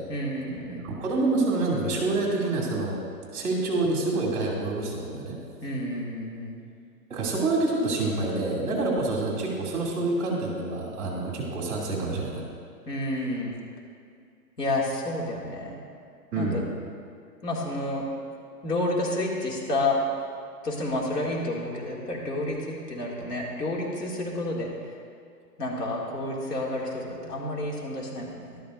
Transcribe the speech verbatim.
うん、子供のそのなんだろう将来的なその成長にすごい害を及ぼすと思うんだよね。うん、だからそこだけちょっと心配で、だからこそ結構そのそういう観点ではあの結構賛成かもしれない。うん、いやそうだよね。なんか、うん、まあそのロールがスイッチしたとしてもまあそれはいいと思うけど、やっぱり両立ってなるとね、両立することでなんか効率が上がる人とかってあんまり存在しないもんね。